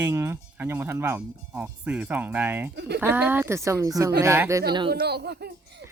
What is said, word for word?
เองเขายังบ่ทันเว้าออกสื่อส่องใดป้าตัวส่งส่งแรกเลยพี่น้อง